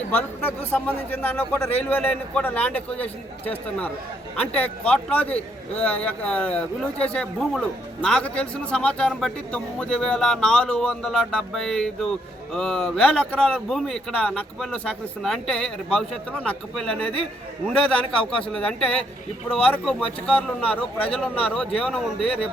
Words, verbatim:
Bulk truck సంబంధించిన దానిలో కూడా రైల్వే లైన్ కూడా ల్యాండ్ ఎక్విజిషన్ చేస్తున్నారు. అంటే కోట్లాది విలువ చేసే భూములు నాకు తెలిసిన సమాచారం బట్టి తొమ్మిది వేల నాలుగు వందల డెబ్బై ఐదు వేల ఎకరాల భూమి ఇక్కడ నక్కపల్లిలో సేకరిస్తున్నారు. అంటే భవిష్యత్తులో నక్కపల్లి అనేది ఉండేదానికి అవకాశం లేదు. అంటే ఇప్పుడు వరకు మత్స్యకారులు ఉన్నారు, ప్రజలు ఉన్నారు, జీవనం ఉంది.